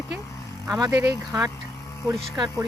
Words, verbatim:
আমাদের এই ঘাট পরিষ্কার